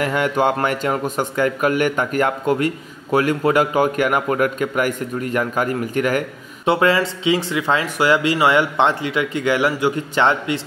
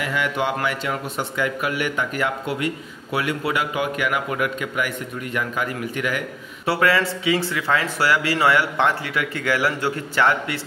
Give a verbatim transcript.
हैं तो आप हमारे चैनल को सब्सक्राइब कर लें ताकि आपको भी कूलिंग प्रोडक्ट और किराना प्रोडक्ट के प्राइस से जुड़ी जानकारी मिलती रहे। तो friends, Kings refined soybean oil पाँच लीटर की गैलन जो कि चार पीस